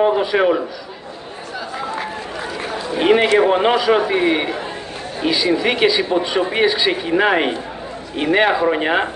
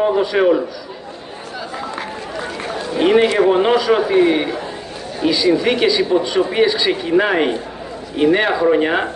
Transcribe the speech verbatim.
σε όλους. Είναι γεγονός ότι οι συνθήκες υπό τις οποίες ξεκινάει η νέα χρονιά